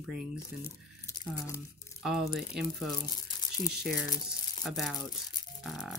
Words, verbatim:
brings and um, all the info she shares about uh,